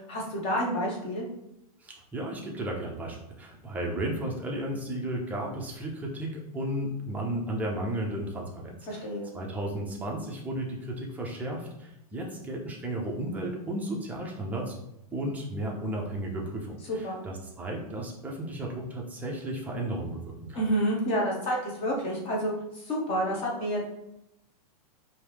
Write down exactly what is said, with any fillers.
Hast du da ein Beispiel? Ja, ich gebe dir da gerne Beispiele. Bei Rainforest Alliance Siegel gab es viel Kritik und man an der mangelnden Transparenz. Verstehe. zwanzig zwanzig wurde die Kritik verschärft. Jetzt gelten strengere Umwelt- und Sozialstandards und mehr unabhängige Prüfungen. Super. Das zeigt, dass öffentlicher Druck tatsächlich Veränderungen bewirken kann. Mhm. Ja, das zeigt es wirklich. Also super, das hat mir jetzt